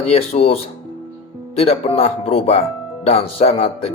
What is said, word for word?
Yesus tidak pernah berubah dan sangat